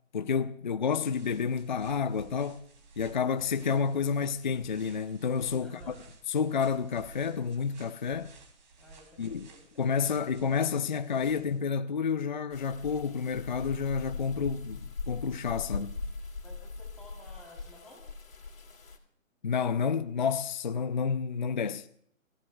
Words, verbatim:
Porque eu, eu gosto de beber muita água e tal, e acaba que você quer uma coisa mais quente ali, né? Então eu sou o cara, sou o cara do café, tomo muito café, e começa, e começa assim a cair a temperatura, eu já, já corro pro mercado, já, já compro, compro chá, sabe? Mas você toma chimarrão? Não, não, nossa, não, não, não desce.